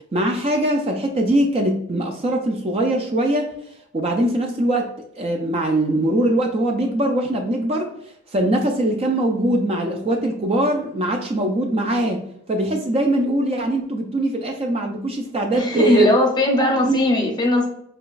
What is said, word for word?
مع حاجه، فالحته دي كانت مأثره في الصغير شويه، وبعدين في نفس الوقت مع مرور الوقت هو بيكبر واحنا بنكبر، فالنفس اللي كان موجود مع الاخوات الكبار ما عادش موجود معاه، فبيحس دايما يقول يعني انتوا جبتوني في الاخر ما عندكوش استعداد اللي هو فين بقى نصيبي، فين نصيبي